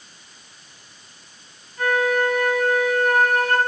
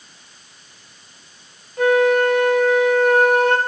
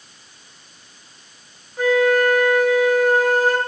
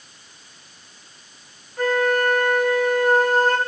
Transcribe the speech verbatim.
(no speech)